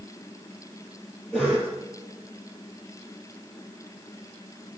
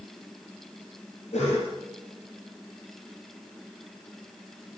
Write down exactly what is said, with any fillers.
(no speech)